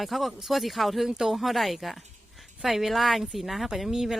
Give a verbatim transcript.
เขาก็ส่วนสีขาวถึงโตเขาได้ก็ใส่เวลาอย่างสินะเขาก็ยังมีเว